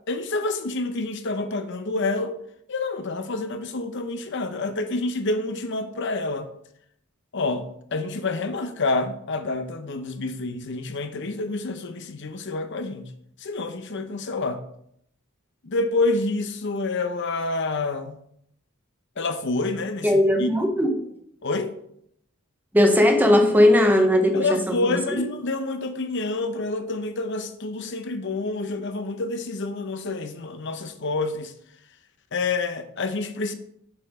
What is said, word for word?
A gente estava sentindo que a gente estava pagando ela e ela não estava fazendo absolutamente nada. Até que a gente deu um ultimato para ela. Ó, a gente vai remarcar a data do- dos buffets. A gente vai em três degustações nesse dia, você vai com a gente. Senão, a gente vai cancelar. Depois disso, ela, ela foi, né, E aí nesse deu dia. certo? Oi? Deu certo? Ela foi na, na Ela degustação com foi, mas você? não deu muita opinião. Para ela também estava tudo sempre bom. Jogava muita decisão nas nossas, nas nossas costas. É, a gente precisa.